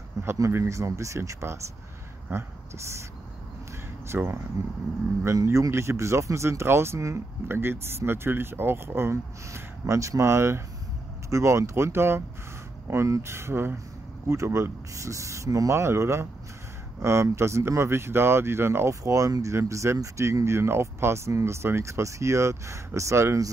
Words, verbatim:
dann hat man wenigstens noch ein bisschen Spaß. Ja, das, so, wenn Jugendliche besoffen sind draußen, dann geht es natürlich auch äh, manchmal drüber und drunter. Und äh, gut, aber das ist normal, oder? Ähm, da sind immer welche da, die dann aufräumen, die dann besänftigen, die dann aufpassen, dass da nichts passiert. Es sei denn,